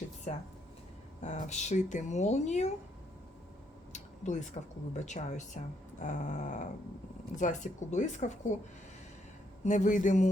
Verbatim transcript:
вшити молнію, блискавку, вибачаюся, засібку блискавку невидиму.